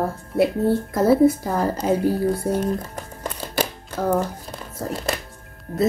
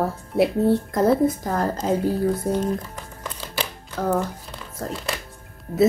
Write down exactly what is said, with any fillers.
Uh, let me color the star. I'll be using uh, sorry this